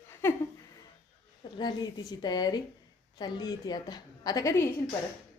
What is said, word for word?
झाली तिची तयारी, चालली ती आता. आता कधी येशील परत?